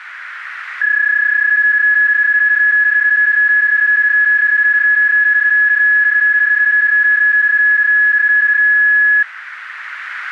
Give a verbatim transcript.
(no speech)